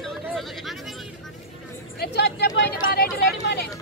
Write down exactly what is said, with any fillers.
It's